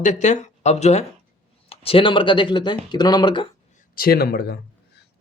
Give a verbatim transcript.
देखते हैं अब जो है छः नंबर का देख लेते हैं, कितना नंबर का, छः नंबर का।